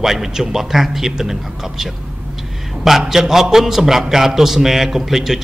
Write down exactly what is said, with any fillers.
vài mình chung bỏ tha thiệp từ nâng học cọp chật bạn chân ó cún sầm rạp cả tô sne complete